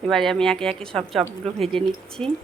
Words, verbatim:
এবারে আমি একে একে সব চপগুলো ভেজে নিচ্ছি।